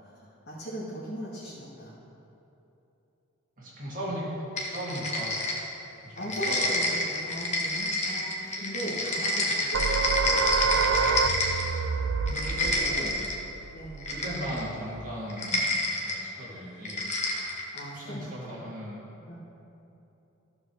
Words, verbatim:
아, 책은 더 힘몰아치시는구나. 좀 싸우니까 싸우니까 안 좀 싸우시는 것 같아요. 아, 근데 네. 그때만 잠깐 시도를 아, 시간 시간 들어서 하면 응.